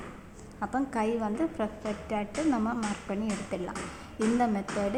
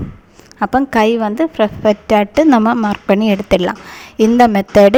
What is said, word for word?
അപ്പം കൈ வந்து പെർഫெக்ட்டாയിട്ട് நம்ம மார்க் பண்ணி எடுத்துடலாம். இந்த மெத்தட்